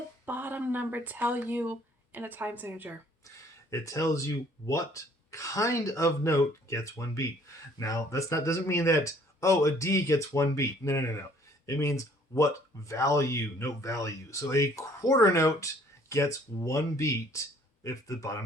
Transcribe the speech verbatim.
bottom number tell you in a time signature? It tells you what kind of note gets one beat. Now, that's not doesn't mean that, oh, a D gets one beat. No, no, no, no. It means what value, note value. So a quarter note gets one beat if the bottom